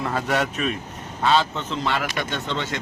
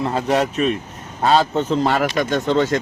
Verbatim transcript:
हजार चोवीस आजपासून महाराष्ट्रातल्या सर्व शेतकऱ्यांना